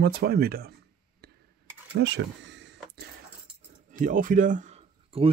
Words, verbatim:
Nummer zwei Meter. Sehr schön. Hier auch wieder